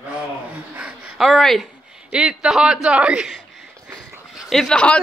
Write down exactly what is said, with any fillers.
Oh. Alright, eat the hot dog. Eat the hot